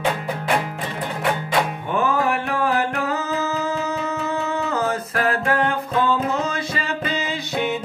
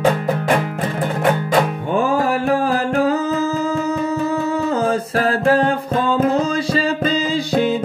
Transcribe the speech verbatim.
حالا سدف خاموش پیش